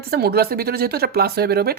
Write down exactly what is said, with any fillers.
মডুলাসের ভিতরে যেহেতু এটা প্লাস হয়ে বেরোবে